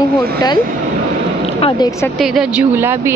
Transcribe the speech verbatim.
hotel और देख सकते हैं इधर झूला भी